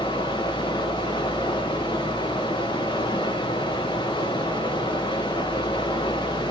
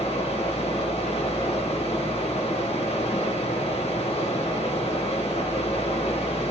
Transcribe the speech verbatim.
(no speech)